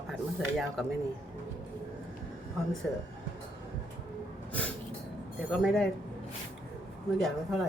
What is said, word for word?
ผัดมะเขือยาวกับแม่นี่พร้อมเสิร์ฟแต่ก็ไม่ได้ไม่อยากได้เท่าไหร่